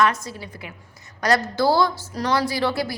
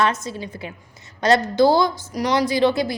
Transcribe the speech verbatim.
are significant, मतलब दो non zero के बीच